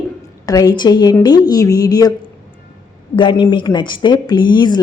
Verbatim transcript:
Try చేయండి. ఈ video కానీ మీకు నచ్చితే ప్లీజ్